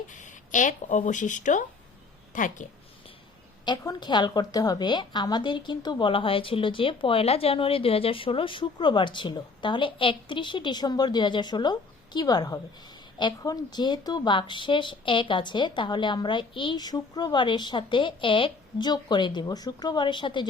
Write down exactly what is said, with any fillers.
এক অবশিষ্ট থাকে। এখন খেয়াল করতে হবে, আমাদের কিন্তু বলা হয়েছিল যে পয়লা জানুয়ারি দুই হাজার ষোলো শুক্রবার ছিল, তাহলে একত্রিশে ডিসেম্বর দুই হাজার ষোলো কী বার হবে? এখন যেহেতু বাকশেষ এক আছে, তাহলে আমরা এই শুক্রবারের সাথে এক যোগ করে দিব। শুক্রবারের সাথে